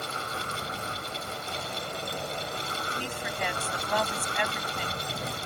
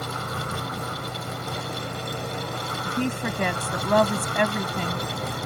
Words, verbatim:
He forgets that love is everything.